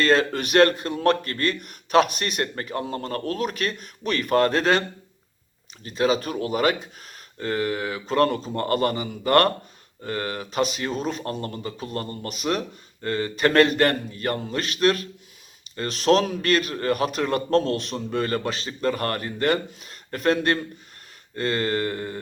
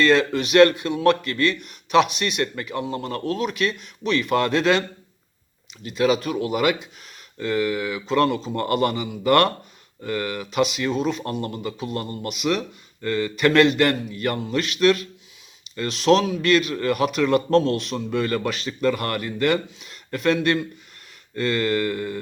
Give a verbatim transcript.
özel kılmak gibi tahsis etmek anlamına olur ki bu ifade de literatür olarak e, Kur'an okuma alanında e, tasih-i huruf anlamında kullanılması e, temelden yanlıştır. E, son bir e, hatırlatmam olsun böyle başlıklar halinde. Efendim e,